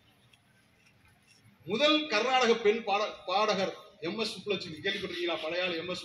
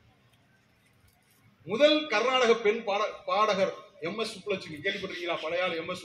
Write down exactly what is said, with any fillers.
முதல் கர்நாடக பெண் பாட பாடகர் எம் எஸ் சுப்புலட்சுமி கேள்விப்பட்டிருக்கீங்களா? பழையாள் எம் எஸ்